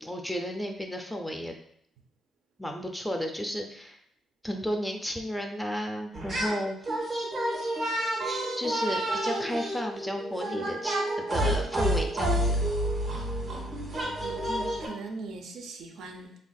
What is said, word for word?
我觉得那边的氛围也蛮不错的，就是很多年轻人呐、然后就是比较开放、比较活力的的氛围这样子。嗯，可能你也是喜欢